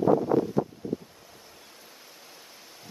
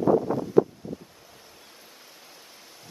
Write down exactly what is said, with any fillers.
(no speech)